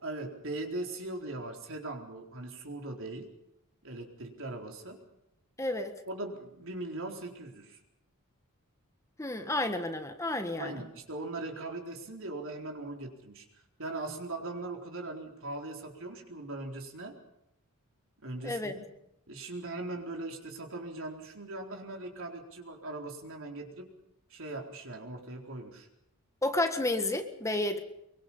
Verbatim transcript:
Evet, B D Seal diye var. Sedan bu. Hani S U V da değil. Elektrikli arabası. Evet. O da bir milyon sekiz yüz. Hı, aynı hemen hemen. Aynı yani. Aynen. İşte onunla rekabet etsin diye o da hemen onu getirmiş. Yani aslında adamlar o kadar hani pahalıya satıyormuş ki bundan öncesine. Öncesinde. Evet. E şimdi hemen böyle işte satamayacağını düşündüğü anda hemen rekabetçi bak arabasını hemen getirip şey yapmış yani ortaya koymuş. O kaç menzil? B yedi.